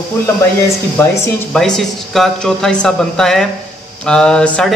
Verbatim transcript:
कुल लंबाई है इसकी बाईस इंच। बाईस इंच का चौथा हिस्सा बनता है साढ़े